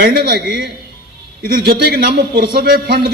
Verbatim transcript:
ಎರಡನೇದಾಗಿ ಇದ್ರ ಜೊತೆಗೆ ನಮ್ಮ ಪುರಸಭೆ ಫಂಡ್